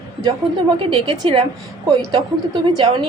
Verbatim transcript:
যখন তোমাকে ডেকেছিলাম কই তখন তো তুমি যাওনি